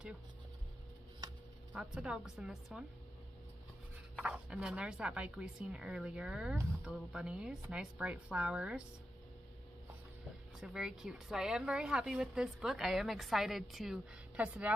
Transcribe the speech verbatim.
too. Lots of dogs in this one. And then there's that bike we seen earlier with the little bunnies. Nice bright flowers. So very cute. So I am very happy with this book. I am excited to test it out.